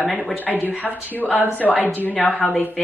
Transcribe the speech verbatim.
which I do have two of, so I do know how they fit.